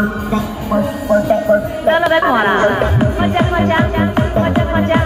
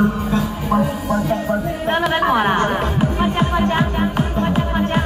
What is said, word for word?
Lo lo ves mora. Macam macam macam macam.